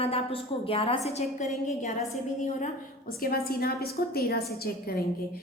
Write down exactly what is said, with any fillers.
बाद आप उसको ग्यारह से चेक करेंगे, ग्यारह से भी नहीं हो रहा, उसके बाद सीधा आप इसको तेरह से चेक करेंगे।